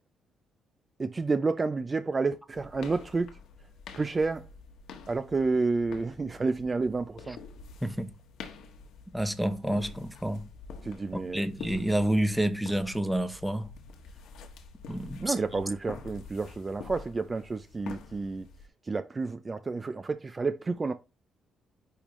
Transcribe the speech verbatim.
et tu débloques un budget pour aller faire un autre truc plus cher, alors qu'il fallait finir les vingt pour cent. Ah, je comprends, je comprends. Tu te dis, Donc, mais il, il a voulu faire plusieurs choses à la fois. Hmm, non, il c'est n'a pas voulu faire plusieurs choses à la fois. C'est qu'il y a plein de choses qui, qui, qu'il a plus. En fait, il fallait plus qu'on en